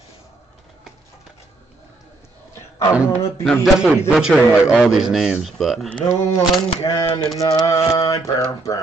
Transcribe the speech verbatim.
I'm, gonna be I'm definitely butchering like all these names, but no one can deny.